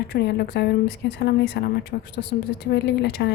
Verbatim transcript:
ያለው እግዚአብሔር ይመስገን ሰላም ነኝ። ሰላማችሁ በክርስቶስ ብዙ ይበልኝ። ለቻናል